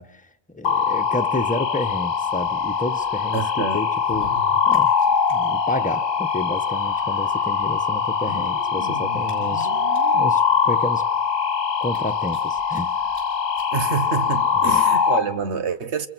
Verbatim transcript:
Eu quero ter zero perrengues, sabe? E todos os perrengues que tem, tipo, ah, pagar. Porque basicamente quando você tem dinheiro, você não tem perrengues. Você só tem uns, uns pequenos contratempos. Olha, mano, é que assim,